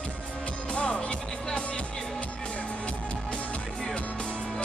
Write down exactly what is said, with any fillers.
Uh, Keeping it classy up here. Yeah, right here.